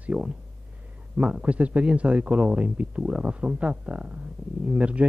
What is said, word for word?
Ma questa esperienza del colore in pittura va affrontata immergendosi